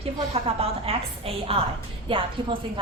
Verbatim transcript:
People talk about X A I. Yeah, people think